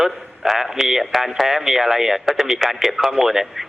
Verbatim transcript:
นุษย์นะฮะมีการแท้มีอะไรเนี่ยก็จะมีการเก็บข้อมูลเนี่ย